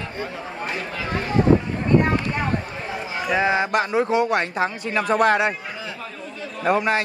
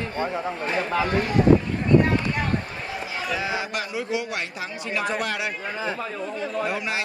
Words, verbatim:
Bạn nuôi khô của anh Thắng sinh năm sáu ba đây. Hôm nay